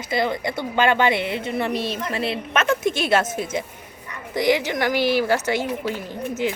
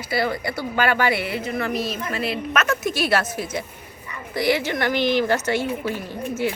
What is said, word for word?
গাছটা এত বাড়া বাড়ে, এর জন্য আমি মানে পাতার থেকেই গাছ হয়ে যায়, তো এর জন্য আমি গাছটা ইউ করিনি যে